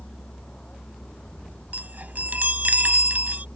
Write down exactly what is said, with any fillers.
(no speech)